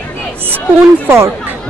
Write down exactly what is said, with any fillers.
spoon fork.